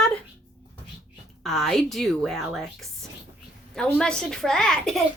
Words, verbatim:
I do, Alex. No message for that.